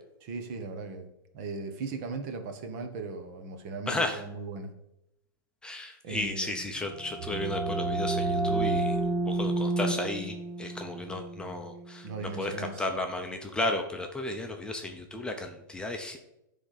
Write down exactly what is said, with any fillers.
Sí, sí, la verdad que eh, físicamente lo pasé mal, pero emocionalmente estuvo muy bueno. Y sí, sí, yo, yo estuve viendo después los videos en YouTube y vos cuando, cuando estás ahí es como que no, no, No no podés dimensionás. captar la magnitud, claro, pero después veía los videos en YouTube, la cantidad de,